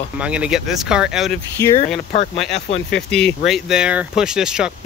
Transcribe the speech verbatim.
I'm gonna get this car out of here. I'm gonna park my F one fifty right there, push this truck